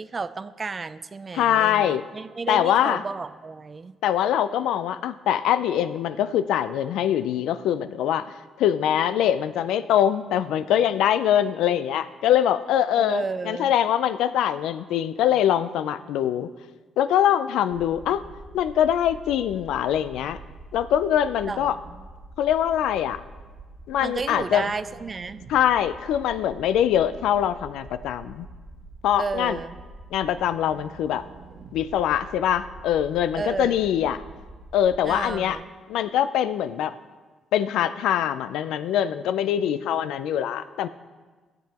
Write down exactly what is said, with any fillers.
ที่เขาต้องการใช่ไหมใช่ไม่ไม่ได้แต่ว่าบอกไว้แต่ว่าเราก็มองว่าอ่ะแต่ at the end มันก็คือจ่ายเงินให้อยู่ดีก็คือเหมือนกับว่าถึงแม้เรทมันจะไม่ตรงแต่มันก็ยังได้เงินอะไรอย่างเงี้ยก็เลยบอกเออเอองั้นแสดงว่ามันก็จ่ายเงินจริงก็เลยลองสมัครดูแล้วก็ลองทำดูอ้าวมันก็ได้จริงว่ะอะไรเงี้ยแล้วก็เงินมันก็เขาเรียกว่าอะไรอ่ะมันก็อยู่ได้ใช่ไหมใช่คือมันเหมือนไม่ได้เยอะเท่าเราทำงานประจำเพราะงานงานประจำเรามันคือแบบวิศวะใช่ป่ะเออเงินมันก็จะดีอ่ะเออแต่ว่าอันเนี้ยมันก็เป็นเหมือนแบบเป็นพาร์ทไทม์อ่ะดังนั้นเงินมันก็ไม่ได้ดีเท่าอันนั้นอยู่ละแต่